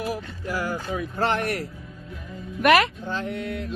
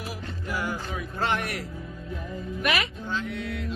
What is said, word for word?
Sorry, krae. Hvad? Krae.